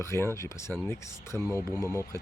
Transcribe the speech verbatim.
Rien, j'ai passé un extrêmement bon moment près